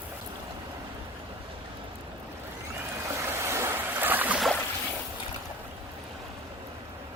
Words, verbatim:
(no speech)